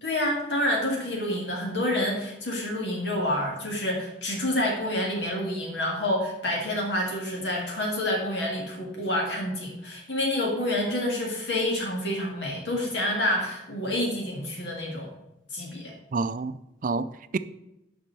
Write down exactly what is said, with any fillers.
对呀，当然都是可以露营的。很多人就是露营着玩儿，就是只住在公园里面露营，然后白天的话就是在穿梭在公园里徒步啊、看景。因为那个公园真的是非常非常美，都是加拿大五 A 级景区的那种级别。好，好，